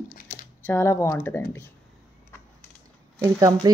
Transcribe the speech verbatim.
చాలా బాగుంటుందండి. ఇది కంప్లీట్